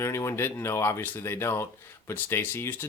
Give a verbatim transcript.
If anyone didn't know, obviously they don't, but Stacy used to